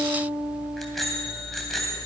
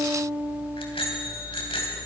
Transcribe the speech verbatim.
(no speech)